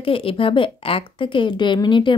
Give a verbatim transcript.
এভাবে এক থেকে দেড় মিনিটের